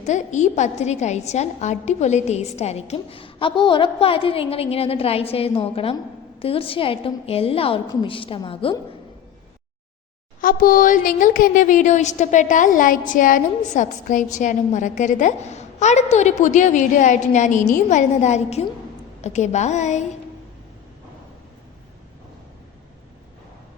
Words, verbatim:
ഈ പത്തിരി കഴിച്ചാൽ അടിപൊളി ടേസ്റ്റ് ആയിരിക്കും. അപ്പോൾ ഉറപ്പായിട്ടും നിങ്ങൾ ഇങ്ങനെ ഒന്ന് ട്രൈ ചെയ്ത് നോക്കണം. തീർച്ചയായിട്ടും എല്ലാവർക്കും ഇഷ്ടമാകും. അപ്പോൾ നിങ്ങൾക്ക് എൻ്റെ വീഡിയോ ഇഷ്ടപ്പെട്ടാൽ ലൈക്ക് ചെയ്യാനും സബ്സ്ക്രൈബ് ചെയ്യാനും മറക്കരുത്. അടുത്തൊരു പുതിയ വീഡിയോ ആയിട്ട് ഞാൻ ഇനിയും വരുന്നതായിരിക്കും. Okay, by.